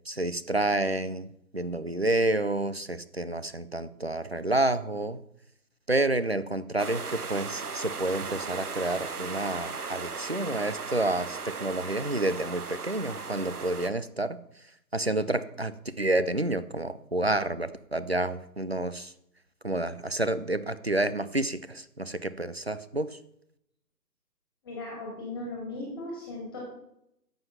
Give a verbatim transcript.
se distraen viendo videos, este, no hacen tanto relajo, pero en el contrario es que pues se puede empezar a crear una adicción a estas tecnologías y desde muy pequeños, cuando podrían estar haciendo otras actividades de niños, como jugar, ¿verdad? Ya unos, como da- hacer de- actividades más físicas. No sé qué pensás vos. Mira, opino lo mismo, siento